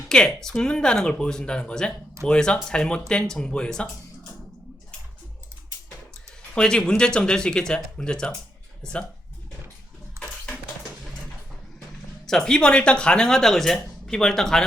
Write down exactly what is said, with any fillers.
쉽게 속는다는 걸 보여준다는 거죠. 뭐에서? 잘못된 정보에서. 그럼 지금 문제점 될 수 있겠죠? 문제점. 됐어? 자, B번 일단 가능하다, 그제? B번 일단 가능